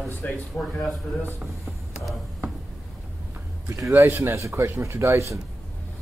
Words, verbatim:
The state's forecast for this. Uh, Mister Dyson has a question. Mister Dyson.